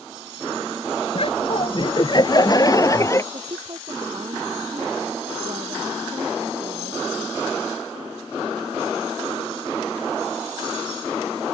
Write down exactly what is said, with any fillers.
So people demand speed rather than connection, you know.